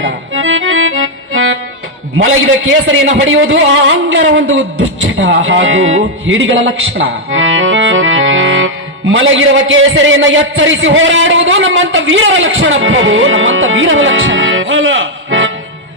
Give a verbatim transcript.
ಮಲಗಿದ ಕೇಸರಿಯನ್ನು ಹೊಡೆಯುವುದು ಆ ಆಂಗ್ಲರ ಒಂದು ದುಶ್ಚಟ ಹಾಗೂ ಹಿಡಿಗಳ ಲಕ್ಷಣ. ಮಲಗಿರುವ ಕೇಸರಿಯನ್ನು ಎಚ್ಚರಿಸಿ ಹೋರಾಡುವುದು ನಮ್ಮಂತ ವೀರರ ಲಕ್ಷಣ ಪ್ರಭು, ನಮ್ಮಂತ ವೀರರ ಲಕ್ಷಣ.